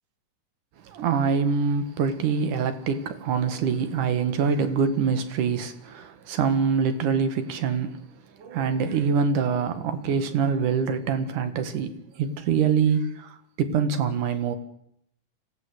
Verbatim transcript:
I'm pretty eclectic, honestly. I enjoyed a good mysteries, some literary fiction, and even the occasional well written fantasy. It really depends on my mood.